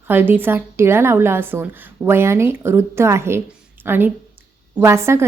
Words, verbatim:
हळदीचा टिळा लावला असून वयाने वृद्ध आहे आणि वासा